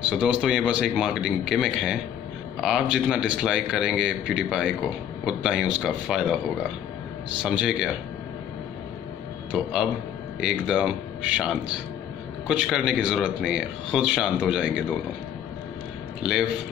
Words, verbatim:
सो so, दोस्तों ये बस एक मार्केटिंग गिमिक है। आप जितना डिसलाइक करेंगे प्यूडीपाई को उतना ही उसका फ़ायदा होगा, समझे क्या? तो अब एकदम शांत, कुछ करने की ज़रूरत नहीं है, खुद शांत हो जाएंगे दोनों। लिव